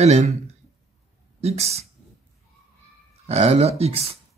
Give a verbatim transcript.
ln x على x